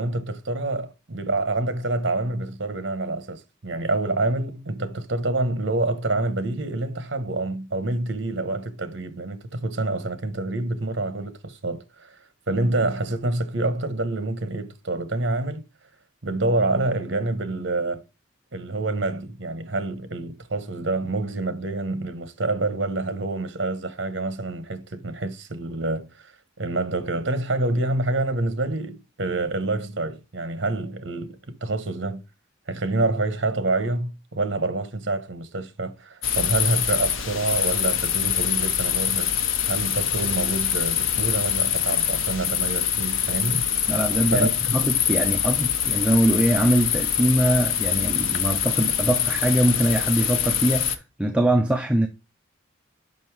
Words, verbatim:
انت بتختارها بيبقى عندك ثلاث عوامل بتختار بناء على اساسها. يعني اول عامل انت بتختار طبعا اللي هو اكتر عامل بديهي اللي انت حابه او او ملت ليه لوقت التدريب، لان انت بتاخد سنه او سنتين تدريب بتمر على كل التخصصات. فاللي انت حسيت نفسك فيه اكتر ده اللي ممكن ايه بتختاره. تاني عامل بتدور على الجانب ال- اللي هو المادي، يعني هل التخصص ده مجزي ماديا للمستقبل، ولا هل هو مش ألذ حاجة مثلا من حيث من حيث ال- المادة وكده. تالت حاجة ودي أهم حاجة أنا بالنسبة لي ال- اللايف ستايل، يعني هل ال- التخصص ده هيخليني أعرف أعيش حياة طبيعية، ولا هبقى أربعة وعشرين ساعة في المستشفى؟ طب هل هترقى بسرعة، ولا تدريبي طويل جدا ومرهق؟ هل ده الشغل موجود بسهولة، ولا أتعب عشان أتميز فيه؟ فاهمني؟ انا بجد انا بس حاطط يعني حاطط يعني زي ما بيقولوا ايه عامل تقسيمه. يعني ما اعتقد ادق حاجه ممكن اي حد يفكر فيها، لان طبعا صح ان